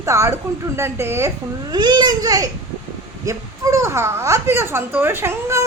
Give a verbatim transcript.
ఆడుకుంటుండంటే full enjoy, ఎప్పుడు హ్యాపీగా సంతోషంగా